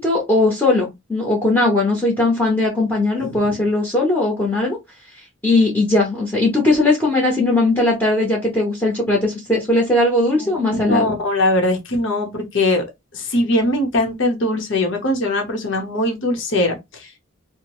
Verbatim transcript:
o solo, no- o con agua. No soy tan fan de acompañarlo, puedo hacerlo solo o con algo y, y ya. O sea, ¿y tú qué sueles comer así normalmente a la tarde, ya que te gusta el chocolate? ¿Suele suele ser algo dulce o más salado? No, la verdad es que no, porque si bien me encanta el dulce, yo me considero una persona muy dulcera.